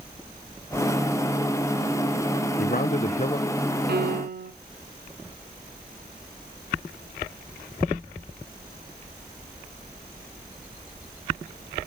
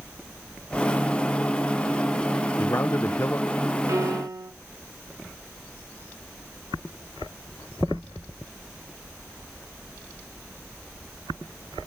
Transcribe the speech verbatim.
You rounded the pillow?